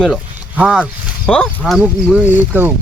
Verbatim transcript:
પેલો હા હો હા હું એ કરું